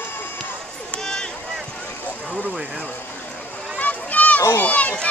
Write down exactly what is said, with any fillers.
Who do we have? Oh!